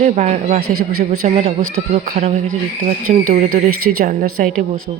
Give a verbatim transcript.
বাসে এসে বসে বসে আমার অবস্থা পুরো খারাপ হয়ে গেছে, দেখতে পাচ্ছি আমি দৌড়ে দৌড়ে এসেছি জানলার সাইডে বসবো।